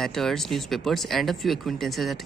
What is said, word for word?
letters, newspapers, and a few acquaintances at